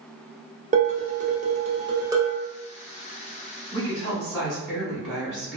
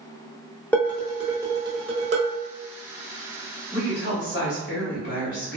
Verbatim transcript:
We can tell the size fairly by our speed.